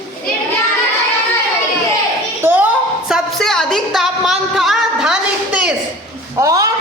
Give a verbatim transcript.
तो सबसे अधिक तापमान था धन इकतीस और